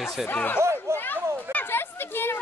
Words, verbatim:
Shit, dude.